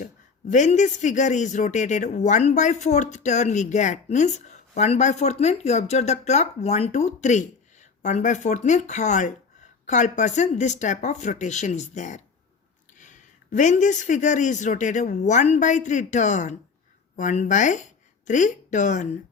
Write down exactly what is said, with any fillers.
When this figure is rotated one by fourth turn we get, means one by fourth means you observe the clock one, two, three. one by fourth means call. Call person, this type of rotation is there. When this figure is rotated one by three turn, one by three turn.